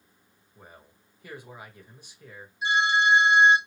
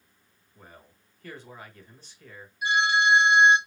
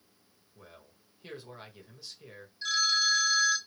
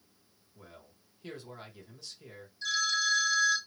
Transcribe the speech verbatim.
Well, here's where I give him a scare.